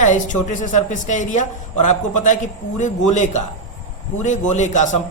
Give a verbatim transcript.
है इस छोटे से सरफेस का एरिया, और आपको पता है कि पूरे गोले का पूरे गोले का